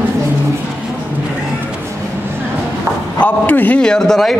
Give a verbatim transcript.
Up to here, the right